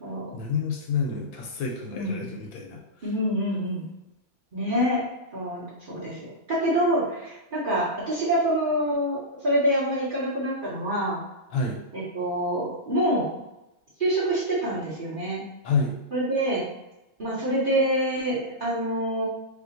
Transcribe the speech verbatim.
何もしてないのに達成感が得られうん。るみたいな。うんうんうん。ね、そうそうですよ。だけど、なんか私がその、それであんまり行かなくなったのは、はい。えっと、もう就職してたんですよね。はい。それで、ま、それで、あの